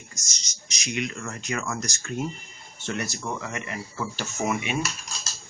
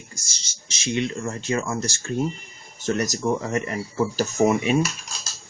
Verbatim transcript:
shield right here on the screen. So let's go ahead and put the phone in.